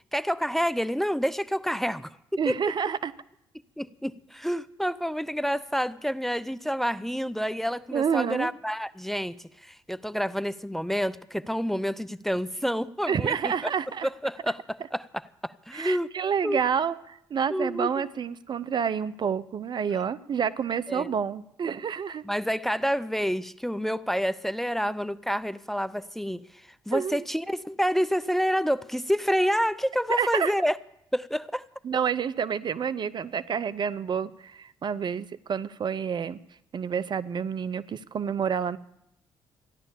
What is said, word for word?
Quer que eu carregue? Ele, não, deixa que eu carrego. Mas foi muito engraçado, porque a minha a gente tava rindo, aí ela começou a Uhum. gravar. Gente, eu tô gravando esse momento porque tá um momento de tensão. Foi muito Que legal. Nossa, é bom assim descontrair um pouco. Aí, ó, já começou É. bom. Mas aí, cada vez que o meu pai acelerava no carro, ele falava assim: Você tira esse pé desse acelerador, porque se frear, o que que eu vou fazer? Não, a gente também tem mania quando tá carregando o bolo. Uma vez, quando foi é, aniversário do meu menino, eu quis comemorar lá